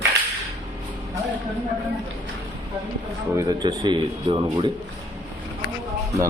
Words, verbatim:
So ఇది వచ్చేసి దేవుని గుడి. దాని